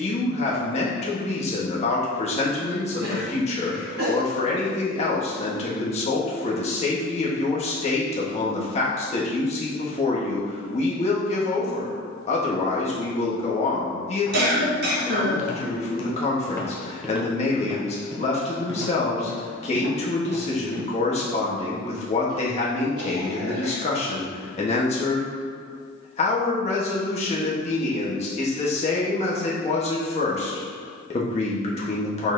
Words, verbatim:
You have meant to reason about presentiments of the future, or for anything else than to consult for the safety of your state upon the facts that you see before you, we will give over. Otherwise, we will go on. The attendant now withdrew from the conference, and the Melians, left to themselves, came to a decision corresponding with what they had maintained in the discussion, and answered, "Our resolution, Athenians, is the same as it was at first," agreed between the parties.